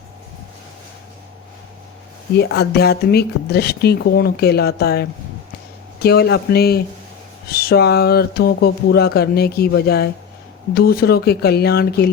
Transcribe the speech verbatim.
ये आध्यात्मिक दृष्टिकोण कहलाता है। केवल अपने स्वार्थों को पूरा करने की बजाय दूसरों के कल्याण के लिए